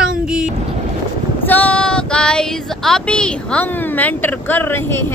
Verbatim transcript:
आऊंगी। So guys अभी हम एंटर कर रहे हैं